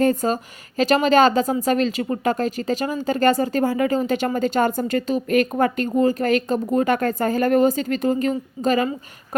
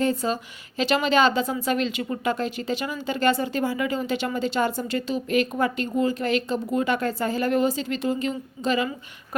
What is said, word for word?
घ्यायचं. ह्याच्यामध्ये अर्धा चमचा वेलची पूड टाकायची. त्याच्यानंतर गॅसवरती भांडं ठेवून त्याच्यामध्ये चार चमचे तूप, एक वाटी गूळ किंवा एक कप गूळ टाकायचा. ह्याला व्यवस्थित वितळून घेऊन गरम